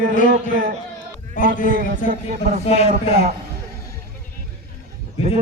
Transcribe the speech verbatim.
रोक और एक हजार रुपया